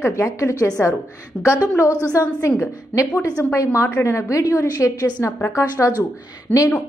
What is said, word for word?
వ్యాఖ్యలు చేశారు. గతంలో సుశాంత్ సింగ్ నెపోటిజంపై మాట్లాడిన వీడియోని షేర్ చేసిన ప్రకాష్ రాజు, నేను